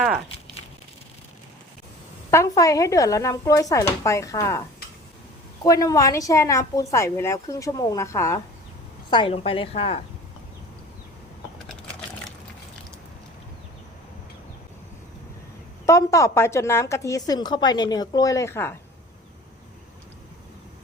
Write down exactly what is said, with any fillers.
ตั้งไฟให้เดือดแล้วนำกล้วยใส่ลงไปค่ะกล้วยน้ำว้านี่แช่น้ำปูนใส่ไว้แล้วครึ่งชั่วโมงนะคะใส่ลงไปเลยค่ะต้มต่อไปจนน้ำกะทิซึมเข้าไปในเนื้อกล้วยเลยค่ะ